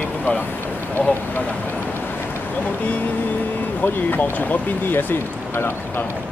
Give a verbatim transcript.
邊個啦？好好，唔該曬。有冇啲可以望住嗰邊啲嘢先？係啦，啊。